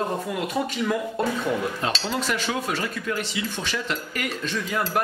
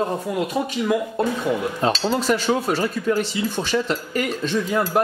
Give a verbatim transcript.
refondre tranquillement au micro-ondes. Alors pendant que ça chauffe, je récupère ici une fourchette et je viens battre